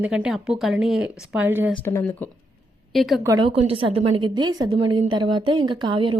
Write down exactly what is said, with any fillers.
ఎందుకంటే అప్పు కళని స్పాయిల్ చేస్తున్నందుకు. ఇక గొడవ కొంచెం సర్దు మణిగిద్ది. సర్దు మణిగిన తర్వాత ఇంకా కావ్య